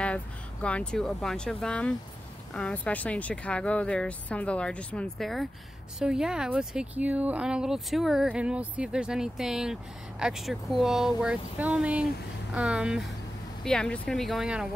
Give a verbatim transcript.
I've gone to a bunch of them, uh, especially in Chicago. There's some of the largest ones there. So yeah, I will take you on a little tour and we'll see if there's anything extra cool worth filming. Um, but yeah, I'm just gonna be going on a walk.